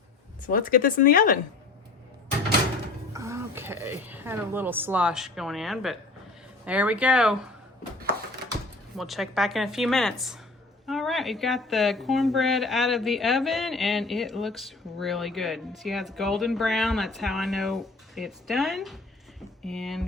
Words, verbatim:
So let's get this in the oven. Okay, had a little slosh going in, but there we go. We'll check back in a few minutes. All right, we've got the cornbread out of the oven and it looks really good. See how it's golden brown? That's how I know it's done. And